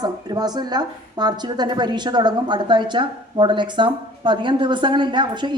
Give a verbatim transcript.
ഒരു മാസമില്ല, മാർച്ചിൽ തന്നെ പരീക്ഷ തുടങ്ങും. അടുത്ത ആഴ്ച മോഡൽ എക്സാം. അപ്പം അധികം ദിവസങ്ങളില്ല. പക്ഷേ